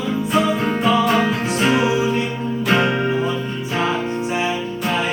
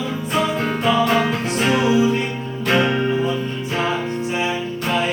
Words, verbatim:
สมต่อสู่ดินหนทางแสนไกล